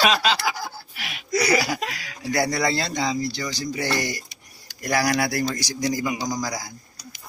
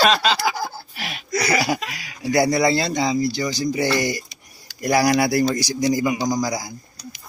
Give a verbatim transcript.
Hindi, ano lang yun, uh, medyo siyempre kailangan natin mag-isip din ng ibang pamamaraan.